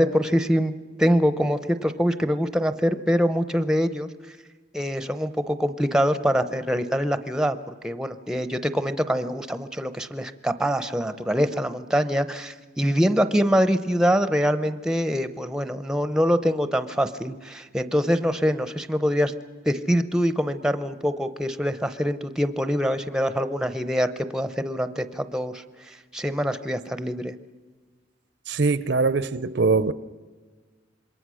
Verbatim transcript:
de por sí sí tengo como ciertos hobbies que me gustan hacer, pero muchos de ellos eh, son un poco complicados para hacer, realizar en la ciudad, porque bueno, eh, yo te comento que a mí me gusta mucho lo que son las escapadas a la naturaleza, a la montaña, y viviendo aquí en Madrid ciudad realmente, eh, pues bueno, no, no lo tengo tan fácil. Entonces no sé, no sé si me podrías decir tú y comentarme un poco qué sueles hacer en tu tiempo libre, a ver si me das algunas ideas que puedo hacer durante estas dos semanas que voy a estar libre. Sí, claro que sí te puedo